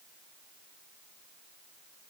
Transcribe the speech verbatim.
(no speech)